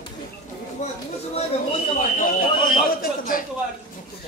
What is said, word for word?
Давайте